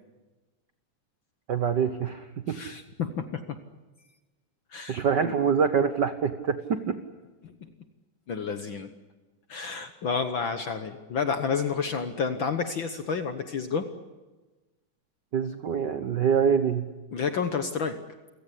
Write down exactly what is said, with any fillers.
عيب عليك. مش فالحين في المذاكرة نفلح حتة. من اللذينه. لا والله عاش عليك. لا ده احنا لازم نخش مع... انت انت عندك سي اس؟ طيب عندك سي اس جو؟ سيسكو يعني اللي هي ايه دي؟ اللي هي كاونتر سترايك.